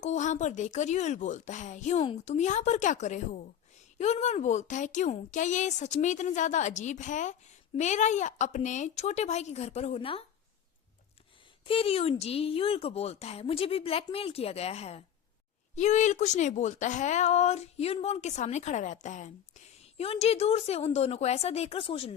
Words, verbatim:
को वहां पर देखकर यूल बोलता है, ह्योंग तुम यहाँ पर क्या करे हो? यूनवॉन बोलता है, क्यों, क्या ये सच में इतना ज्यादा अजीब है, मेरा या अपने छोटे भाई के घर पर होना? फिर यूनजी यूल को बोलता है, मुझे भी ब्लैकमेल किया गया है। यूल कुछ नहीं बोलता है और यूनवॉन के सामने खड़ा रहता है। यूनजी दूर से उन दोनों को ऐसा देखकर सोचने